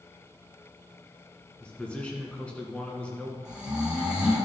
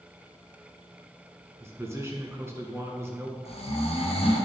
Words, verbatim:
His position at Costa Guana was noteworthy.